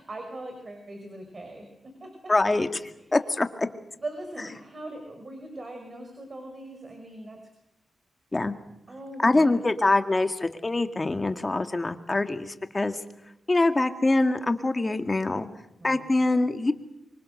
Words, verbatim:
I call it crazy with a K. Right. That's right. But listen, how did were you diagnosed with all these? I mean, that's Yeah. oh I didn't my. get diagnosed with anything until I was in my thirties because, you know, back then, I'm forty-eight now. Back Mhm. then, you